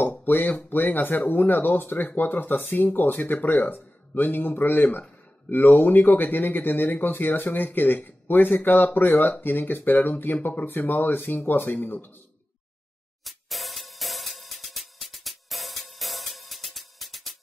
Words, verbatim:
Pueden, pueden hacer una, dos, tres, cuatro, hasta cinco o siete pruebas. No hay ningún problema. Lo único que tienen que tener en consideración es que después de cada prueba tienen que esperar un tiempo aproximado de cinco a seis minutos.